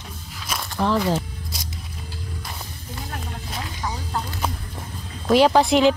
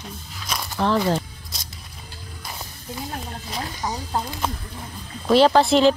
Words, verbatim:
Ah, gan. Kuya, pasilip